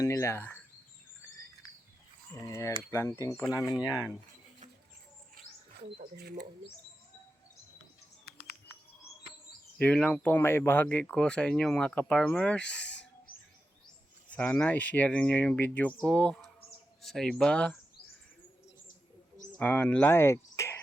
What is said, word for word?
nila. Air planting po namin yan. Yun lang pong maibahagi ko sa inyo mga ka-farmers. Sana i-share niyo yung video ko sa iba. And like.